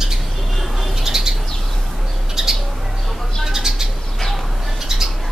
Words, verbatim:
(no speech)